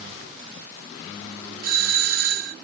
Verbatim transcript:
(no speech)